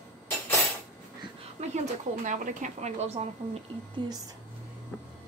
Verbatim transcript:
My hands are cold now, but I can't put my gloves on if I'm gonna eat these.